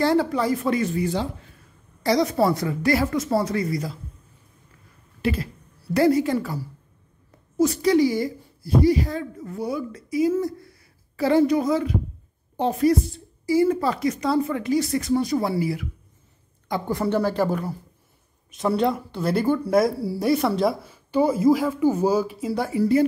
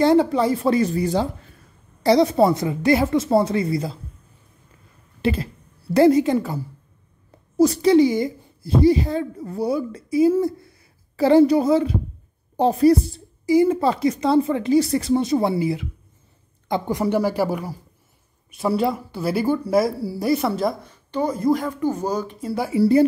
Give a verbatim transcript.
can apply for his visa as a sponsor. They have to sponsor his visa. ठीक है, then he can come. उसके लिए he had worked in Karan Johar office in Pakistan for at least six months to one year. आपको समझा मैं क्या बोल रहा हूँ? समझा तो वेरी गुड, नहीं समझा तो you have to work in the Indian